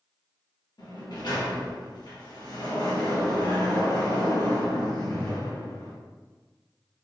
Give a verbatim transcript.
(no speech)